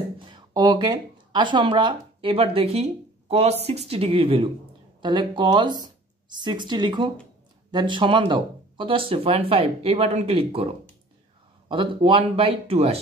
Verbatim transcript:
ওকে, আসো আমরা এবার দেখি কস সিক্সটি ডিগ্রির ভ্যালু। তাহলে কস সিক্সটি লিখো, দেন সমান দাও কত আসছে পয়েন্ট ফাইভ, এই বাটন ক্লিক করো, অর্থাৎ ওয়ান বাই টু আসে।